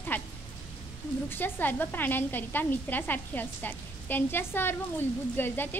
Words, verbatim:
असतात. वृक्ष सर्व प्राण्यांकरिता मित्रासारखे असतात. त्यांच्या सर्व मूलभूत गरजा ते